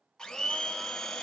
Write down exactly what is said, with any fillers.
(no speech)